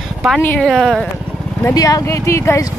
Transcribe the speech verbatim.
पानी नदी आ गई थी गाइस।